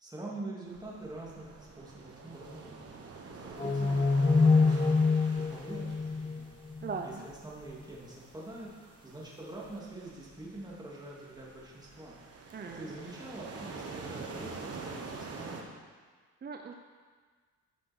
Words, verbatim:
Сравнивая результаты разных способов. Да. Если основные темы совпадают, значит обратная связь действительно отражает взгляд большинства. Mm. Ты замечала? Ну,